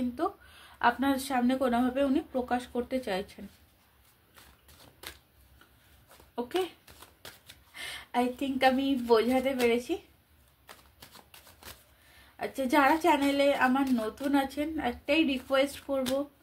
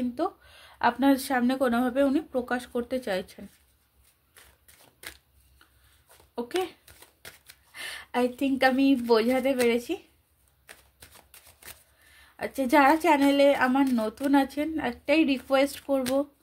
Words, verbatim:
কিন্তু আপনার সামনে কোনোভাবে উনি প্রকাশ করতে চাইছেন। ওকে, আই থিঙ্ক আমি বোঝাতে পেরেছি। আচ্ছা, যারা চ্যানেলে আমার নতুন আছেন একটাই রিকোয়েস্ট করব,